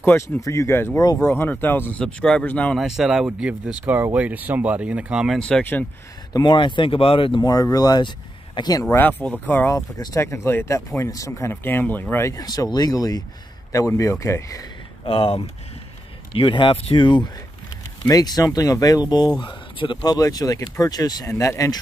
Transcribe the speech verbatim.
Question for you guys. We're over one hundred thousand subscribers now, and I said I would give this car away to somebody in the comment section. The more I think about it, the more I realize I can't raffle the car off, because technically at that point it's some kind of gambling, right? So legally that wouldn't be okay. Um, you would have to make something available to the public so they could purchase, and that entry